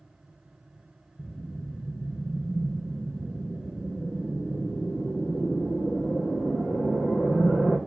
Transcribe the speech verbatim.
(no speech)